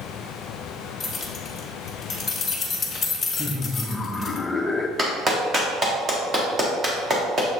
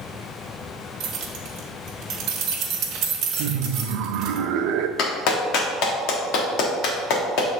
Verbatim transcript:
(no speech)